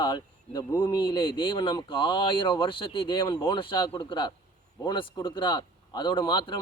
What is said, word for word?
இந்த பூமியிலே தேவன் நமக்கு ஆயிரம் வருஷத்தை தேவன் போனஸாக கொடுக்குறார், போனஸ் கொடுக்குறார். அதோடு மாத்திரம்